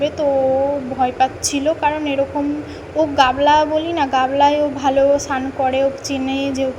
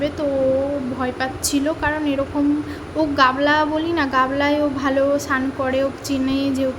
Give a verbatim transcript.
তো ভয় পাচ্ছিল, কারণ এরকম ও গাবলা বলি না, গাবলায় ও ভালো স্নান করে, ও চেনে যেহেতু